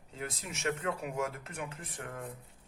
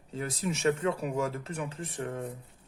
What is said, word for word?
Il y a aussi une chapelure qu'on voit de plus en plus euh,